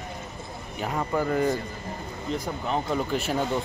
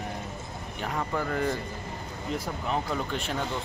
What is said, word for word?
यहाँ पर ये सब गांव का लोकेशन है दोस्तों।